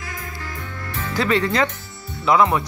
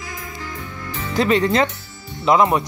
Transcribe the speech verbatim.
Thiết bị thứ nhất đó là một